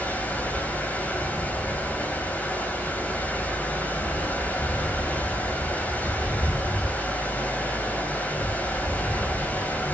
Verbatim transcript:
(no speech)